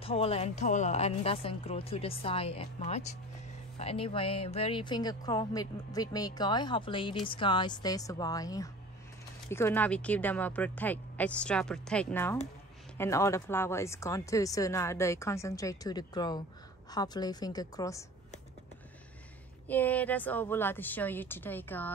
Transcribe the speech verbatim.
taller and taller and doesn't grow to the side as much. But anyway, very finger crossed with, with me guys. Hopefully these guys stay survive, because now we give them a protect, extra protect now, and all the flower is gone too, so now they concentrate to the grow. Hopefully finger crossed. Yeah, that's all we'd like to show you today guys.